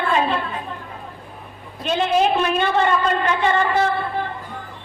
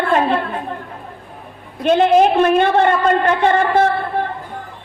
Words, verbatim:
सांगितलं. गेले एक महिनाभर आपण प्रचारार्थ